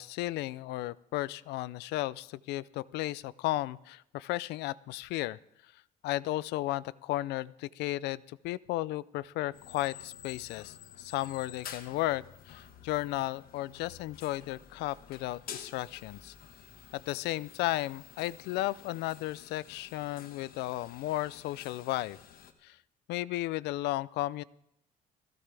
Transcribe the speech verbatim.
ceiling or perch on the shelves to give the place a calm, refreshing atmosphere. I'd also want a corner dedicated to people who prefer quiet spaces, somewhere they can work, journal, or just enjoy their cup without distractions. At the same time, I'd love another section with a more social vibe, maybe with a long community